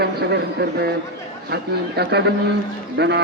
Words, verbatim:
অংশগ্রহণ করবে হাকিম একাডেমি।